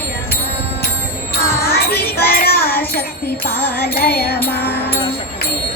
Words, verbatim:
आदिपराशक्ति पालय मां।